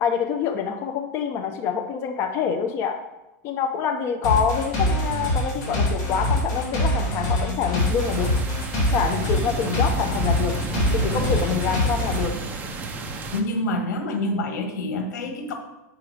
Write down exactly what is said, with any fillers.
À, những cái thương hiệu đấy nó không có công ty mà nó chỉ là hộ kinh doanh cá thể thôi chị ạ. Thì nó cũng làm gì có cái cách có cái gì gọi là kiểu quá quan trọng đâu, tức là hàng tháng họ vẫn trả mình lương là được, trả mình tiền theo từng job hoàn thành là được, thì cái công việc của mình làm xong là được. Nhưng mà nếu mà như vậy thì cái cái công